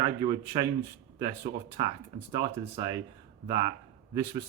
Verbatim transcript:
Jaguar changed their sort of tack and started to say that this was